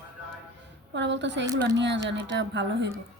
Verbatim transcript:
ওরা বলতেছে এগুলো নিয়ে যান, এটা ভালো হইব।